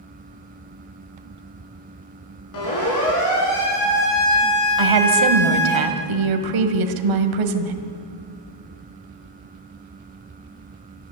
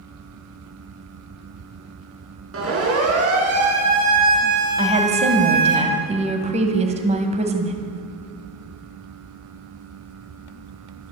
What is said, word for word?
I had a similar attack the year previous to my imprisonment.